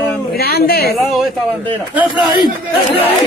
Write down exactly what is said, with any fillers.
¡Grande! ¡Esta bandera! ¡Efraín! ¡Efraín!